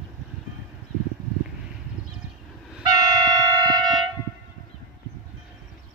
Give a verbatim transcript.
(no speech)